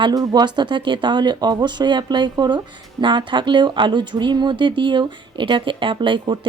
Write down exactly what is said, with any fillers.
আলুর বস্তা থাকে তাহলে অবশ্যই অ্যাপ্লাই করো, না থাকলেও আলু ঝুড়ির মধ্যে দিয়েও এটাকে অ্যাপ্লাই করতে